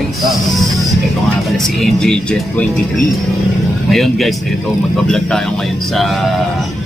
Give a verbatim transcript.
Ito nga pala si M J Jet twenty-three. Ngayon guys, ito magbablog tayo ngayon sa